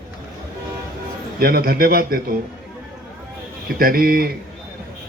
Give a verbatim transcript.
यांना धन्यवाद देतो की त्यांनी